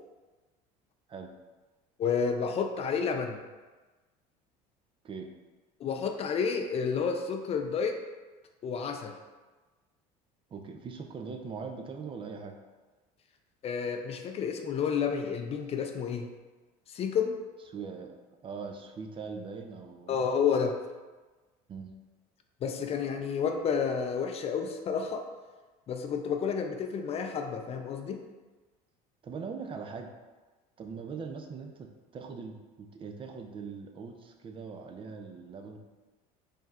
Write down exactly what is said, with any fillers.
حلو. وبحط عليه لبن، اوكي. وبحط عليه اللي هو السكر الدايت وعسل. اوكي، في سكر دايت معين بتاخده ولا اي حاجه؟ آه مش فاكر اسمه، اللي هو اللبني البينك ده اسمه ايه؟ سيكم. سوي... اه سويتال باين او. اه هو ده. مم. بس كان يعني وجبة وحشة قوي الصراحة، بس كنت باكلها كانت بتفرق معايا حبة، فاهم قصدي؟ طب انا اقول لك على حاجه. طب ما بدل مثلا ان انت تاخد ال... تاخد الاوتس كده وعليها اللبن،